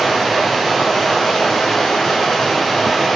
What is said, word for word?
(no speech)